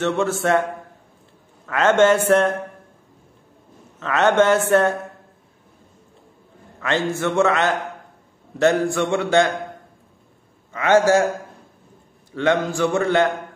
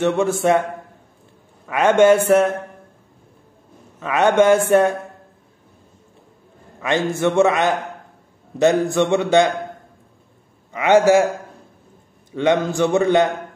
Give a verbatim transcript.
زبر س عبس عبس عين زبر ع دل زبر د عد لم زبر لا